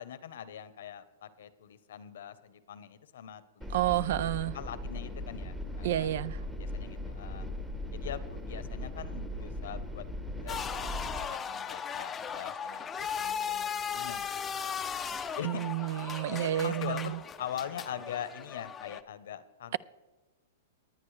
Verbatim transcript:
Karena kan ada yang kayak pakai tulisan bahasa Jepangnya itu sama tulisan Oh, heeh. apa Latinnya itu kan ya, Iya kayak iya. biasanya gitu kan. Jadi aku biasanya kan berusaha buat dari Mmm, iya iya, Aku aku mhm. awalnya agak ini ya, kayak agak kaku.